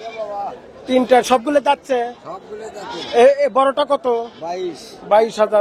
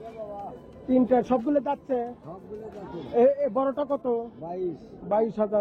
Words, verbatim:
তিনটা সবগুলো যাচ্ছে, বড়টা কত? বাইশ বাইশ হাজার।